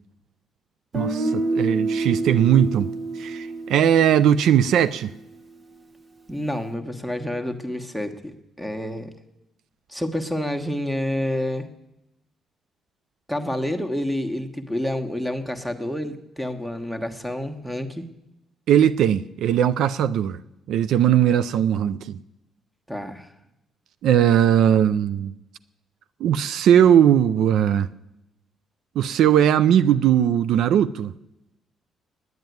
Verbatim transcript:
Nossa, é, X tem muito. É do time sete? Não, meu personagem não é do time sete. É... Seu personagem é cavaleiro? Ele, ele, tipo, ele é um, ele é um caçador? Ele tem alguma numeração, rank? Ele tem. Ele é um caçador. Ele tem uma numeração, um ranking. Tá. É, o seu. é, o seu é amigo do, do Naruto?